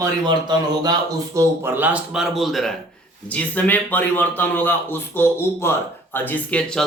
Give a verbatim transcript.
परिवर्तन होगा उसको ऊपर, लास्ट बार बोल दे रहे हैं, जिसमें परिवर्तन होगा उसको ऊपर, और जिसके चल